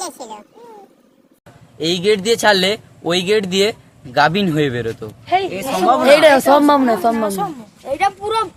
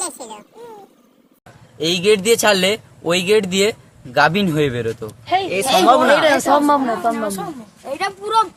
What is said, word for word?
একটা ছিল। এই গেট দিয়ে ছাড়লে ওই গেট দিয়ে গাবিন হয়ে বেরোতো। এই সম্ভব না, সম্ভব না, সম্ভব না। এটা পুরো